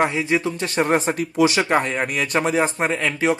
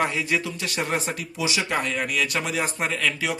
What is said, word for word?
आहे जे तुमच्या शरीरासाठी पोषक आहे आणि याच्यामध्ये असणारे अँटीऑक्सिडंट